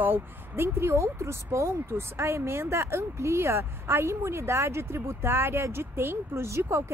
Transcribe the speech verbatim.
Dentre outros pontos, a emenda amplia a imunidade tributária de templos de qualquer